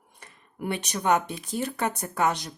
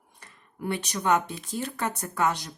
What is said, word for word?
Мечова п'ятірка – це каже